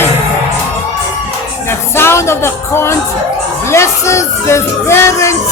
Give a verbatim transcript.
The sound of the conch blesses this parents